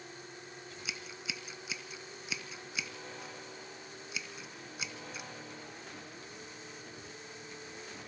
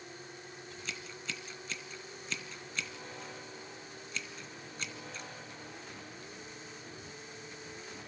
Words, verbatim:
(no speech)